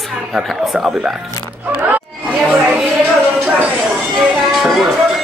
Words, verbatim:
Okay, so I'll be back.